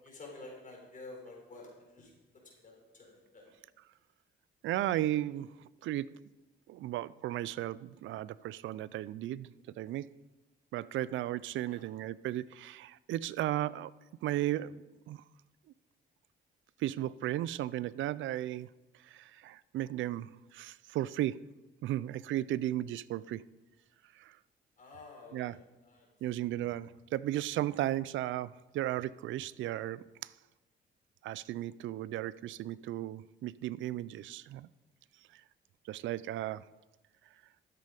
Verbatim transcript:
Can you tell me like an idea of like what you just put together to make that? Yeah, I create about for myself uh, the first one that I did that I make, but right now it's anything. I put it, it's uh, my Facebook friends, something like that. I make them for free. I created images for free. Ah, Yeah, okay, nice. using the one that because sometimes uh, there are requests. They are asking me to. They are requesting me to make them images, just like uh,